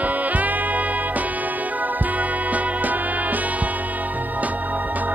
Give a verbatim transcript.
(no speech)